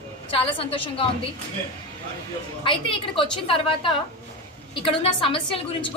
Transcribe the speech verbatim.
చాలా సంతోషంగా ఉంది. అయితే ఇక్కడికి వచ్చిన తర్వాత ఇక్కడున్న సమస్యల గురించి